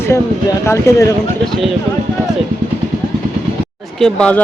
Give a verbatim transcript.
Same কালকে যেরকম ছিল সেই রকম আছে। আজকে বাজার